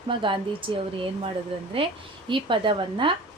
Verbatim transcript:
ಮಹಾತ್ಮ ಗಾಂಧೀಜಿಯವರು ಏನು ಮಾಡಿದ್ರು ಅಂದರೆ ಈ ಪದವನ್ನು